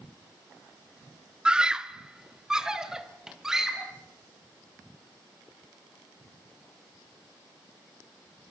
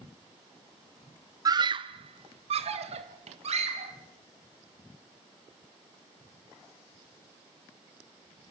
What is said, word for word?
(no speech)